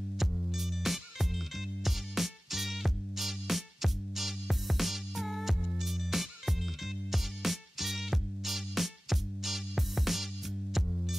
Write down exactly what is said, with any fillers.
(no speech)